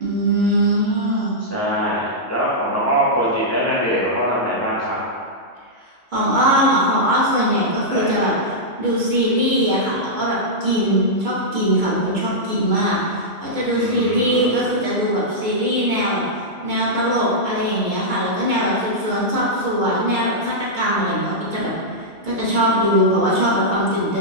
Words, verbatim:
อืม ใช่ แล้วของน้องอ้อปกติแล้วงานอดิเรกน้องอ้อทำอะไรบ้างครับของอ้อเหรอของอ้อส่วนใหญ่ก็คือใช่จะแบบดูซีรีส์อะค่ะแล้วก็แบบกินชอบกินค่ะเป็นคนชอบกินมากก็จะดูอืซีรีส์ก็คือมจะดูแบบซีรีส์แนวแบบแนวตลกอะไรอย่างเงี้ยค่ะแล้วก็แนวแบบสืบสวนสอบสวนแนวแบบฆาตกรรมอะไรอย่างเงี้ยก็จะแบบก็จะชอบดูเพราะว่าชอบแบบความตื่นเต้น